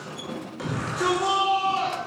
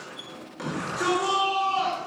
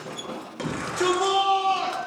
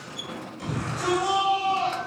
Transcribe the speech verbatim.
(no speech)